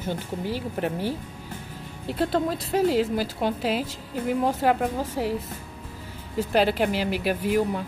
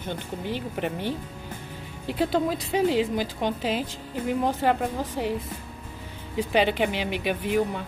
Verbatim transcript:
junto comigo, pra mim, e que eu tô muito feliz, muito contente e vim mostrar pra vocês. Espero que a minha amiga Vilma